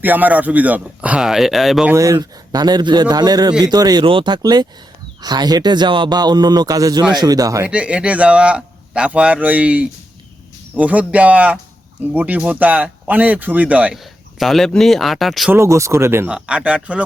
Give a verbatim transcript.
আমার অসুবিধা হবে। হ্যাঁ, এবং এর ধানের ধানের ভিতরে রো থাকলে হেঁটে যাওয়া বা অন্য অন্য কাজের জন্য সুবিধা হয়। হেঁটে হেঁটে যাওয়া, তারপর ওই ওষুধ দেওয়া, গুটি পোতা, অনেক সুবিধা হয়। তাহলে আপনি আট আট ষোলো গোছ করে দেন। আট আট ষোলো